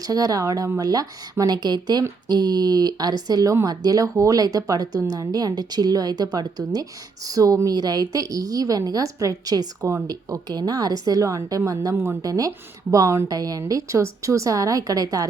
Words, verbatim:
పచ్చగా రావడం వల్ల మనకైతే ఈ అరిసెల్లో మధ్యలో హోల్ అయితే పడుతుందండి, అంటే చిల్లు అయితే పడుతుంది. సో మీరైతే ఈవెన్గా స్ప్రెడ్ చేసుకోండి, ఓకేనా. అరిసెలు అంటే మందంగా ఉంటేనే బాగుంటాయండి. చూ చూసారా ఇక్కడైతే